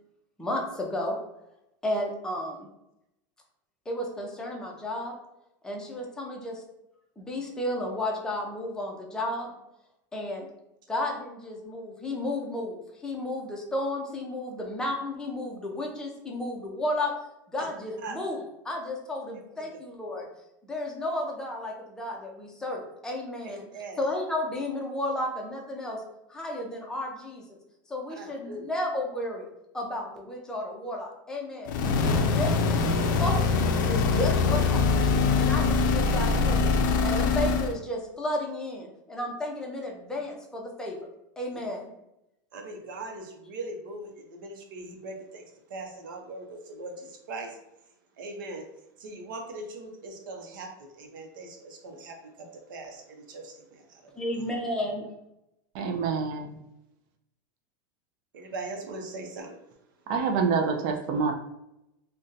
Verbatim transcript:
months ago, and um, it was concerning my job, and she was telling me just be still and watch God move on the job. And God didn't just move, he moved, moved. He moved the storms, he moved the mountain, he moved the witches, he moved the warlock. God just moved. I just told him, thank you, Lord. There's no other God like the God that we serve. Amen. Amen. So ain't no demon, warlock, or nothing else higher than our Jesus. So we should never worry about the witch or the warlock. Amen. And the favor is just flooding in. And I'm thanking him in advance for the favor. Amen. I mean, God is really moving in the ministry. He bringing things to pass, and our glory goes to the Lord Jesus Christ. Amen. See, you walk in the truth, it's going to happen. Amen. It's going to happen, come to pass in the church. Amen. Amen. Amen. Anybody else want to say something? I have another testimony.